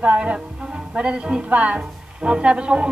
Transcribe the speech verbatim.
Maar dat is niet waar, want ze hebben zo